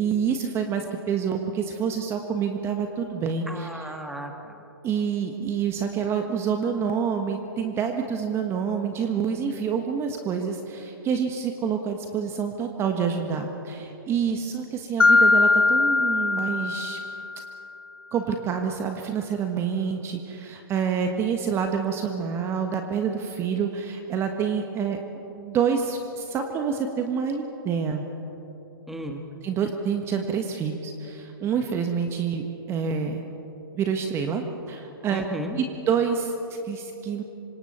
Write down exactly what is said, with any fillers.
E isso foi mais que pesou, porque se fosse só comigo estava tudo bem. Ah, tá. E e só que ela usou meu nome, tem débitos no meu nome, de luz, enfim, algumas coisas que a gente se colocou à disposição total de ajudar. E só que assim, a vida dela tá tão mais complicada, sabe, financeiramente, eh, tem esse lado emocional da perda do filho, ela tem, eh, dois só para você ter uma ideia, Hum. tem dois tem tinha três filhos, um infelizmente, eh, virou estrela, eh, Uhum. e dois que s que